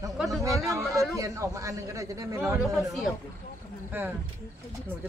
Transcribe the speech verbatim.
ก็ดึงเอาเล่มมาเลยลูกเทียนออกมาอันนึงก็ได้จะได้ไม่ร้อนมือเสียบอ่าหนูจะ